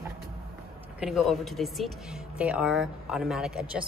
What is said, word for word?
I'm gonna go over to the seat. They are automatic adjustments.